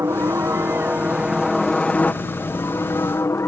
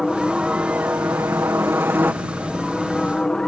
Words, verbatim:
(no speech)